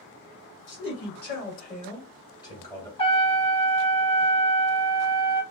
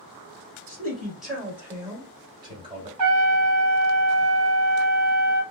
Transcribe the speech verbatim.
Sneaky telltale. Tin called it.